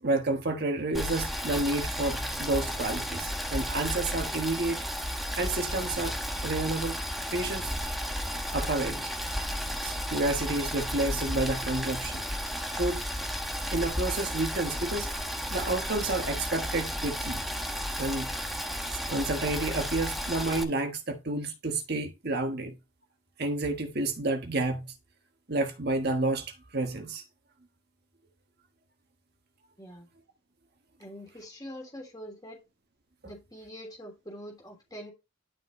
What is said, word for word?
where comfort reduces the need for those qualities. When answers are immediate and systems are reliable, patience operates. Curiosity is replaced by the consumption. Truth in the process weakens because the outcomes are expected quickly. When uncertainty appears, the mind lacks the tools to stay grounded. Anxiety fills that gaps left by the lost presence. Yeah. And history also shows that the periods of growth often